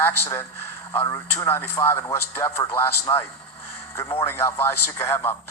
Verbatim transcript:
accident on Route two ninety-five in West Deptford last night. Good morning, uh, Vaisik. I have my